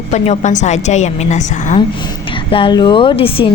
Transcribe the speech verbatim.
penyuapan saja ya minasang. Lalu di sini